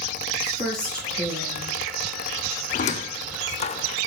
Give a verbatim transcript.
First pair.